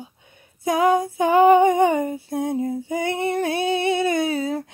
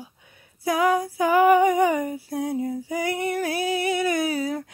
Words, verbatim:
Stars in your